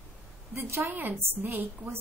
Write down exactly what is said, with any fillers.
The giant snake was